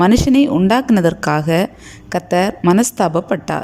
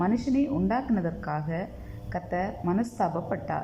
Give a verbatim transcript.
மனுஷனை உண்டாக்குனதற்காக கர்த்தர் மனஸ்தாபப்பட்டார்.